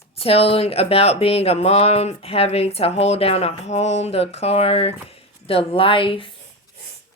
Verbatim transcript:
telling about being a mom, having to hold down a home, the car, the life,